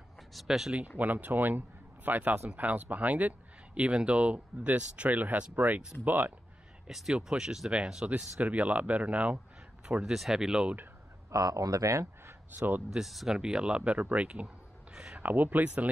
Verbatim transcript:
especially when I'm towing five thousand pounds behind it, even though this trailer has brakes, but it still pushes the van. So this is going to be a lot better now for this heavy load uh, on the van. So this is going to be a lot better braking. I will place the link